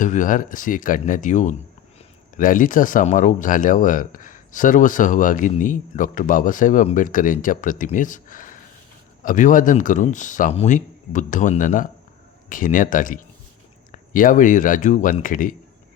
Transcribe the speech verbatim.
युद्धविहार असे काढण्यात येऊन रॅलीचा समारोप झाल्यावर सर्व सहभागींनी डॉक्टर बाबासाहेब आंबेडकर यांच्या प्रतिमेस अभिवादन करून सामूहिक बुद्धवंदना घेण्यात आली. यावेळी राजू वानखेडे,